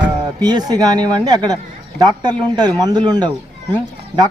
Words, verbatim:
PSC కానివ్వండి, అక్కడ డాక్టర్లు ఉంటారు, మందులు ఉండవు. డాక్టర్